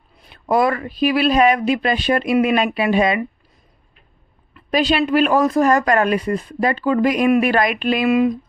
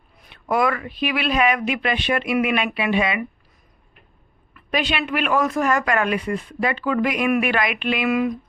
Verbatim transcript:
or he will have the pressure in the neck and head. Patient will also have paralysis that could be in the right limb